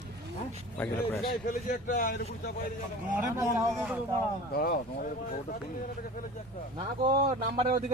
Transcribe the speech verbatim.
বাকিটা প্রায় ফেলেছি একটা এরকম চাপাই না গো নাম্বারের ওদিকে